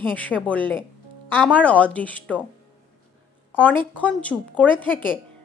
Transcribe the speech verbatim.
হেসে বললে, আমার অদৃষ্ট। অনেকক্ষণ চুপ করে থেকে